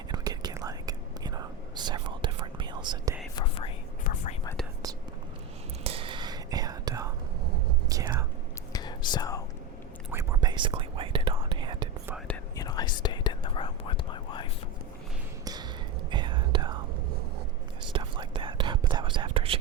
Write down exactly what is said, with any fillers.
and we could get like, you know, several different meals a day for free, for free, my dudes. And um, yeah, so we were basically waited on hand and foot, and you know, I stayed in the room with my wife, and um, stuff like that. But that was after she